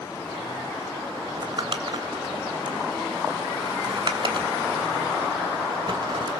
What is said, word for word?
(no speech)